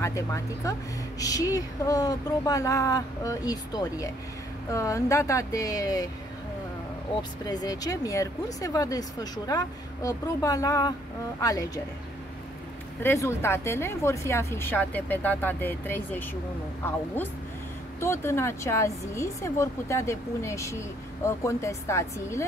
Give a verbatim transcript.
matematică și uh, proba la uh, istorie. Uh, în data de uh, optsprezece, miercuri, se va desfășura uh, proba la uh, alegere. Rezultatele vor fi afișate pe data de treizeci și unu august. Tot în acea zi se vor putea depune și uh, contestațiile.